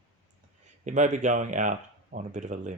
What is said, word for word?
It may be going out on a bit of a limb.